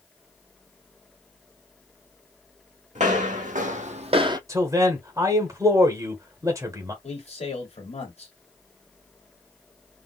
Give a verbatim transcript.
Till then, I implore you, let her be my... We've sailed for months.